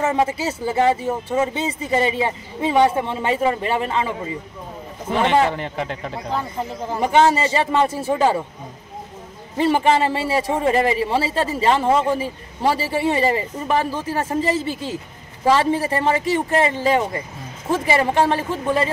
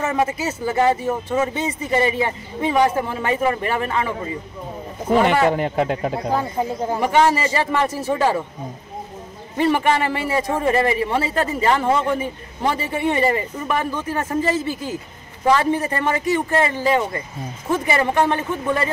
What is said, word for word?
मात्र केस लगा दियो छोरो बेइज्जती करेड़ी है इन वास्ते मन माई तोरण भेड़ा बेन आनो पड़ियो मकान है जत माल सिंह सोडारो इन मकान में ने छोरियो रेवेरी मन इतना दिन ध्यान हो कोनी मन देखे यूं रेवे उन बात दो तीन समझाई भी की तो आदमी के थे हमारे की उकेड़ ले हो गए खुद कह रहे मकान मालिक खुद बोले